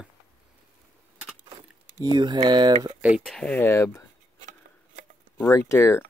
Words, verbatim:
you have a tab right there.